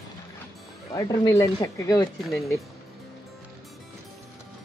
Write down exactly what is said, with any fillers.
Water melon చక్కగా వచ్చిందండి.